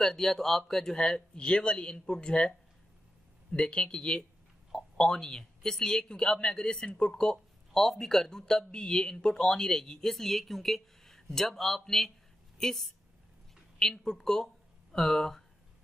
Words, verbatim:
कर दिया तो आपका जो है ये वाली इनपुट जो है देखें कि ये ऑन ही है, इसलिए क्योंकि अब मैं अगर इस इनपुट को ऑफ भी कर दूं तब भी ये इनपुट ऑन ही रहेगी, इसलिए क्योंकि जब आपने इस इनपुट को